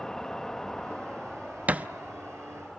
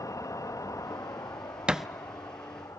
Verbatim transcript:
(no speech)